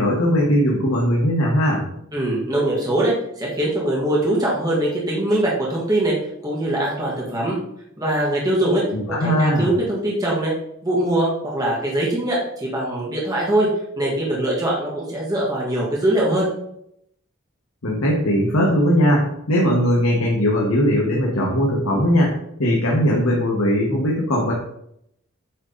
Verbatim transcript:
đổi thói quen tiêu dùng của mọi người như thế nào ha? Ừm, nông nghiệp số đấy sẽ khiến cho người mua chú trọng hơn đến cái tính minh bạch của thông tin này cũng như là an toàn thực phẩm, và người tiêu dùng ấy Hay có quá thể tra cứu ha. cái thông tin trồng này, vụ mùa hoặc là cái giấy chứng nhận chỉ bằng điện thoại thôi, nên cái việc lựa chọn nó cũng sẽ dựa vào nhiều cái dữ liệu hơn. Mình thấy tiện phết luôn đó nha. Nếu mọi người ngày càng dựa vào dữ liệu để mà chọn mua thực phẩm đó nha, thì cảm nhận về mùi vị không biết có còn